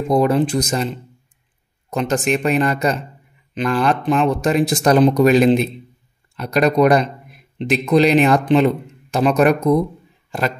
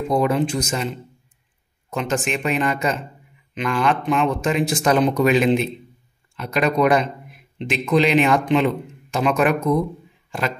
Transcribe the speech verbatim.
పోవడం చూశాను. కొంతసేపైనాక నా ఆత్మ ఉత్తరించు స్థలముకు వెళ్ళింది. అక్కడ కూడా దిక్కులేని ఆత్మలు తమ కొరకు రక్త